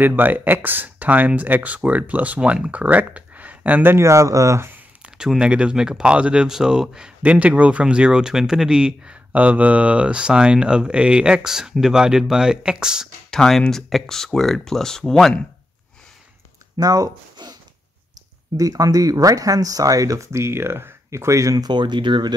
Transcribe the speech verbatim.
by x times x squared plus one, correct? And then you have uh, two negatives make a positive, so the integral from zero to infinity of uh, sine of ax divided by x times x squared plus one. Now, the on the right hand side of the uh, equation for the derivative